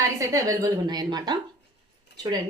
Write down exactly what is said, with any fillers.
సారీస్ అయితే అవైలబుల్ ఉన్నాయి అన్నమాట. చూడండి